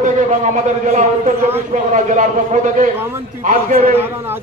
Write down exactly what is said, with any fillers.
এবং আমাদের জেলা উত্তর চব্বিশ পরগনা জেলার পক্ষ থেকে আজকের